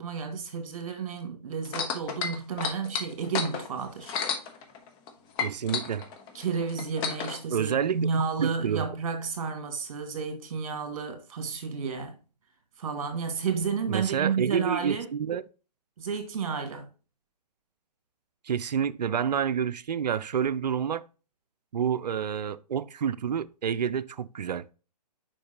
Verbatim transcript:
aklıma geldi. Sebzelerin en lezzetli olduğu muhtemelen şey Ege mutfağıdır. Kesinlikle. Kereviz yemeği, işte Özellikle zeytinyağlı yaprak sarması, zeytinyağlı fasulye falan. Ya sebzenin bence en Mesela Ege güzel hali bölgesinde zeytinyağıyla. kesinlikle ben de aynı görüşteyim. Ya şöyle bir durum var. Bu e, ot kültürü Ege'de çok güzel.